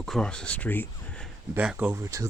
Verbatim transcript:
across the street back over to